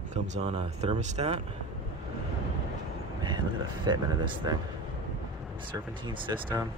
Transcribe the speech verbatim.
Comes on a thermostat. Man, look at the fitment of this thing. Serpentine system.